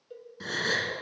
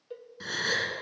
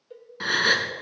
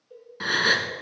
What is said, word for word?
(no speech)